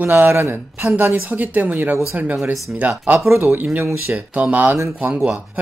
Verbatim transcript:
구나라는 판단이 서기 때문이라고 설명을 했습니다. 앞으로도 임영웅 씨의 더 많은 광고와